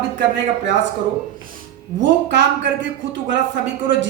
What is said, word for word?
साबित करने का प्रयास करो, वो काम करके खुद को गलत साबित करो।